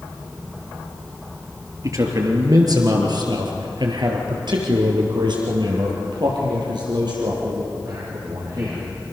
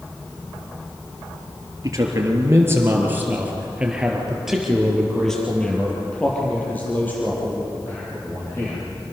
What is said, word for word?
He took an immense amount of snuff and had a particularly graceful manner of plucking at his lace ruffle with the back of one hand.